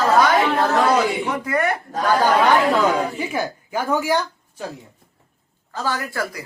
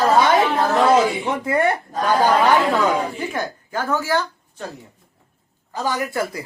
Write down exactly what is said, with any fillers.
भाई नरौजी कौन थे? दादा भाई नरौजी। ठीक है, याद हो गया। चलिए अब आगे चलते हैं।